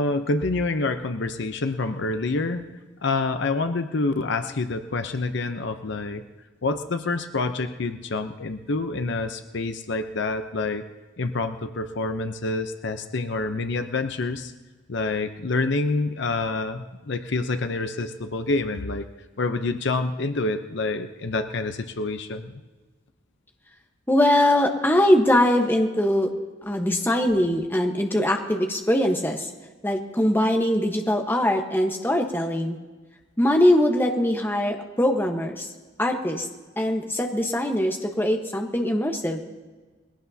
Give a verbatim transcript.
Uh, continuing our conversation from earlier, uh, I wanted to ask you the question again of like, what's the first project you jump into in a space like that, like impromptu performances, testing, or mini adventures? Like learning, uh, like feels like an irresistible game, and like, where would you jump into it, like in that kind of situation? Well, I dive into uh, designing and interactive experiences, like combining digital art and storytelling. Money would let me hire programmers, artists, and set designers to create something immersive.